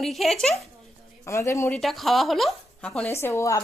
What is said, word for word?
মুড়ি খেয়েছে, আমাদের মুড়িটা খাওয়া হলো। এখন এসে ও